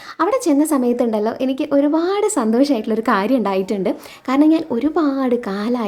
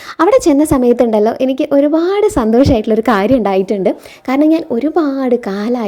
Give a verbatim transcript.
അവിടെ ചെന്ന സമയത്തുണ്ടല്ലോ എനിക്ക് ഒരുപാട് സന്തോഷമായിട്ടുള്ളൊരു കാര്യം ഉണ്ടായിട്ടുണ്ട്. കാരണം ഞാൻ ഒരുപാട് കാലമായി